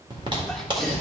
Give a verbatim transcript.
(no speech)